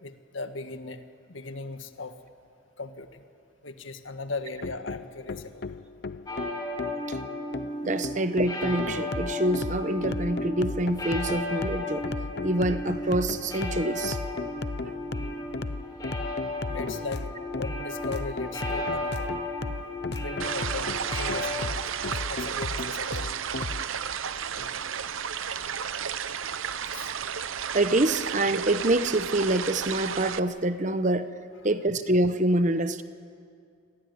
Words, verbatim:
with the begin- beginnings of computing, which is another area I am curious about. That's a great connection. It shows how interconnected different fields of knowledge are, even across centuries. It's like one discovery leads to another, building a continuous loop. It's really exciting. It is, and it makes you feel like a small part of that longer tapestry of human understanding.